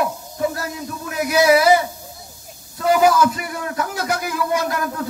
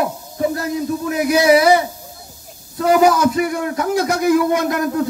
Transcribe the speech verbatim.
검사님 두 분에게 서버 압수수색을 강력하게 요구한다는 뜻으로